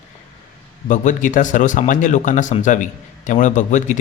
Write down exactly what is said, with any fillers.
भगवद्गीता सर्वसामान्य लोकांना समजावी, त्यामुळे भगवद्गीते